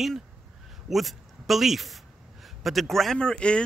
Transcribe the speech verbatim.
with belief. But the grammar is